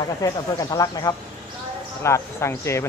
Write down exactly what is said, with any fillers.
เกษตรอำเภอกันทะลักนะครับตลาดสังเจ